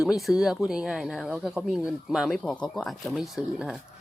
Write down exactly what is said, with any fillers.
ไม่ซื้อพูดง่ายๆนะแล้วถ้าเขามีเงินมาไม่พอเขาก็อาจจะไม่ซื้อนะคะ